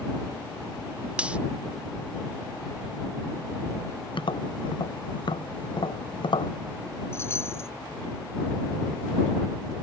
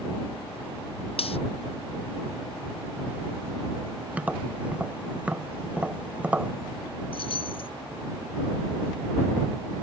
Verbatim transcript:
(no speech)